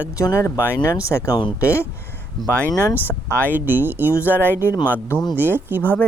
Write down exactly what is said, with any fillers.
একজনের বাইন্যান্স অ্যাকাউন্টে Binance ID user আইডির মাধ্যম দিয়ে কিভাবে